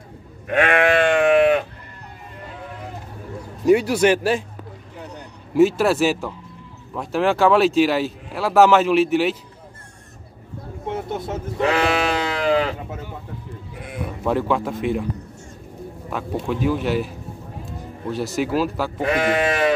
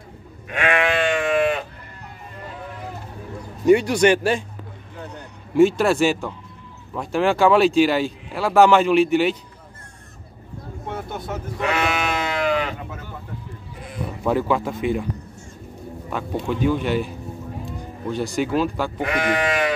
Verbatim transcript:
mil e duzentos, né? mil e trezentos, ó. Mas também é uma cabra leiteira aí. Ela dá mais de um litro de leite. Depois eu tô só desgostando. Ela pariu quarta-feira. Pariu quarta-feira, ó. Tá com pouco de hoje é. Hoje é segunda, tá com pouco de.